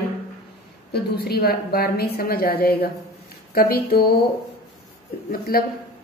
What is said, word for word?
तो दूसरी बार में समझ आ जाएगा। कभी तो मतलब